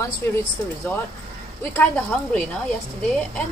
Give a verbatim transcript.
Once we reached the resort, we kinda hungry, no, yesterday, and